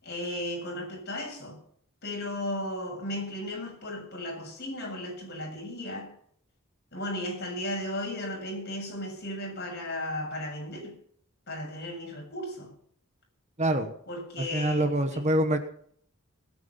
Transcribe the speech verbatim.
eh, con respecto a eso. Pero me incliné más por, por la cocina, por la chocolatería. Bueno, y hasta el día de hoy de repente eso me sirve para, para vender, para tener mis recursos. Claro, al final lo, Porque co- se puede convertir.